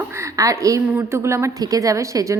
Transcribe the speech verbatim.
আর এই মুহূর্তগুলো আমার থেকে যাবে, সেই জন্য